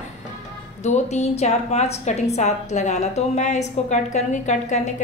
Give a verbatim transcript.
दो तीन चार पाँच कटिंग साथ लगाना। तो मैं इसको कट करूँगी। कट करने के